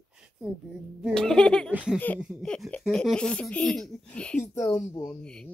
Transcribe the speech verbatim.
He's so funny.